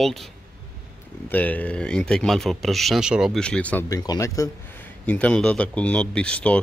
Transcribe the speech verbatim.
the intake manifold pressure sensor. Obviously it's not being connected. Internal data could not be stored